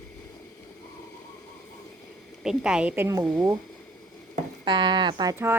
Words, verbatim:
เป็นไก่เป็นหมูปลาปลาช่อน